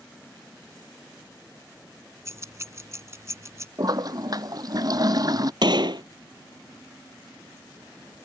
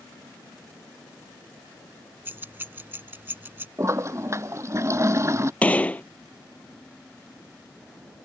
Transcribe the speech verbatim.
(no speech)